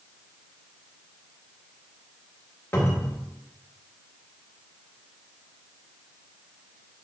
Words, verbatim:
(no speech)